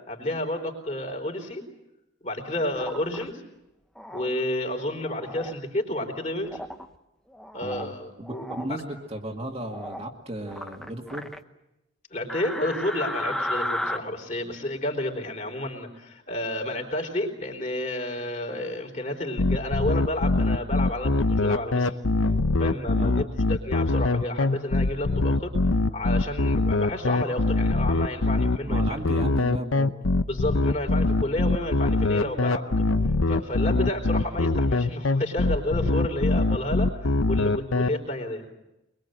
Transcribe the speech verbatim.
قبلها برضك اوديسي، وبعد كده اوريجينز، واظن بعد كده سندكيت، وبعد كده يونيتي. آه بمناسبة فالهالا، لعبت جاد اوف وور؟ لعبت ايه؟ جاد اوف وور؟ لا ما لعبتش جاد اوف وور بصراحه، بس بس جامده جدا يعني عموما. آه ما لعبتهاش ليه؟ لان آه امكانيات الج... انا اولا بلعب انا بلعب على لابتوب، مش بلعب على بي سي، فاهم؟ ما ما جبتش تقنيه بصراحه، حبيت ان انا اجيب لابتوب اكتر علشان بحسه عملي اكتر يعني، انا عملي ينفعني منه ينفعني بالظبط، منه ينفعني في الكليه ومنه ينفعني في الليله وبلعب كده. فاللاب بتاعي بصراحه ما يستحملش ان انت تشغل جاد اوف وور اللي هي فالهالا واللي هي الثانيه دي.